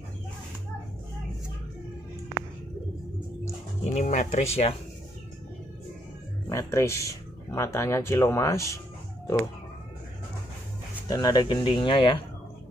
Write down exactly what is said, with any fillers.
Ini matris ya, matris, matanya Cilomas tuh, dan ada gendingnya ya.